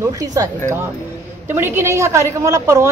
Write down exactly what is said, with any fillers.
notice आहे का ते म्हणे की नाही ह्या कार्यक्रमाला परवानगी